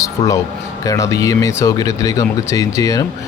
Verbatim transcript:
Useful ആവും. കാരണം അത് ഇ എം ഐ സൗകര്യത്തിലേക്ക് നമുക്ക് ചേഞ്ച് ചെയ്യാനും